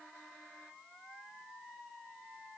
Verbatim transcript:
(no speech)